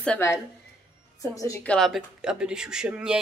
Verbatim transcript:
sever jsem si říkala, aby, aby když už mě